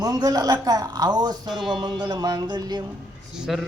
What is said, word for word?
मंगलाला काय? अहो सर्व मंगल मांगल्यम सर्व